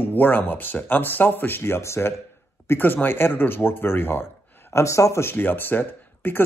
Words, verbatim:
where I'm upset. I'm selfishly upset because my editors worked very hard. I'm selfishly upset